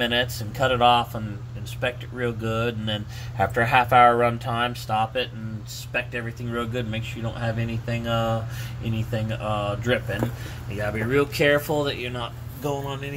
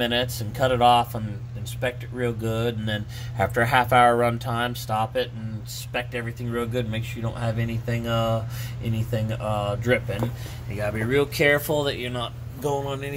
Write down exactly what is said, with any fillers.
minutes and cut it off and inspect it real good, and then after a half hour run time, stop it and inspect everything real good. Make sure you don't have anything uh anything uh dripping. You gotta be real careful that you're not going on any